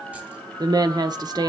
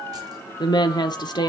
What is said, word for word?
The man has to stay